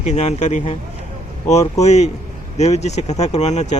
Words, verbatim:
की जानकारी है और कोई देवी जी से कथा करवाना चाहते